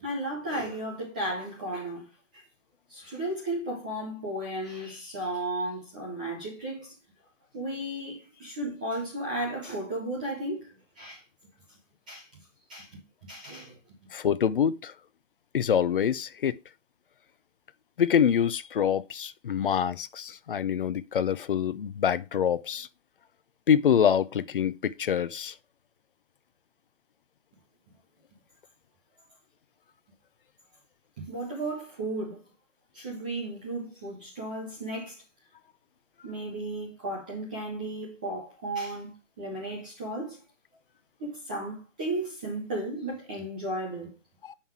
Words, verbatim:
I love the idea of the talent corner. Students can perform poems, songs, or magic tricks. We should also add a photo booth, I think. Photo booth is always hit. We can use props, masks, and you know the colorful backdrops. People love clicking pictures. What about food? Should we include food stalls next? Maybe cotton candy, popcorn, lemonade stalls? It's something simple but enjoyable.